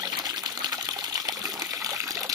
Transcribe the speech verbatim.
(no speech)